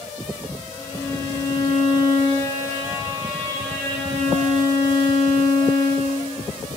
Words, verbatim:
(no speech)